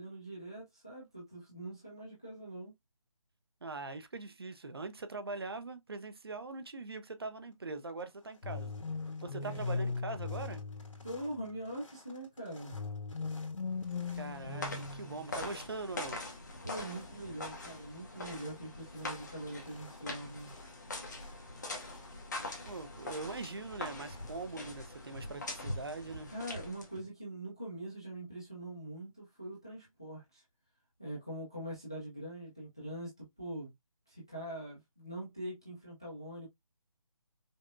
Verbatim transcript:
direto, sabe? Tu, tu não sai mais de casa, não. Ah, aí fica difícil. Antes você trabalhava presencial, eu não te via, porque você tava na empresa. Agora você tá em casa. Você tá trabalhando em casa agora? Tô, home office, né, cara? Caralho, que bom. Tá gostando ou não? É muito melhor, cara. Muito melhor que a pessoa que trabalha presencial. Pô, eu imagino, né? Mais cômodo, né? Você tem mais praticidade, né? Cara, uma coisa que no começo já me impressionou muito foi o transporte. É, como, como é cidade grande, tem trânsito, pô, ficar, não ter que enfrentar o ônibus,